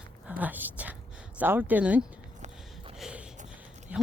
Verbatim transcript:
아 진짜 싸울 때는